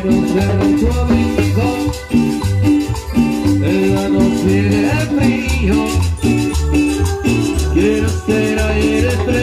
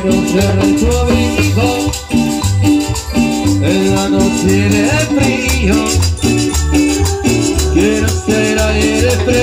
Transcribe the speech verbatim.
noche mucho vivo, en la noche de frío, quiero ser aire fresco.